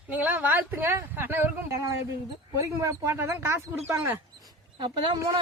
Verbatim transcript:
நீங்களாம் வாழ்த்துங்க. அனைவருக்கும் தேங்காய் பொறிக்கும் போட்டால் தான் காசு கொடுப்பாங்க. அப்போ தான் மூணாவது